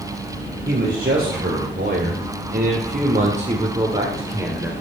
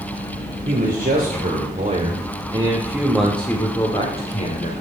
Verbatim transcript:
He was just her employer, and in a few months he would go back to Canada.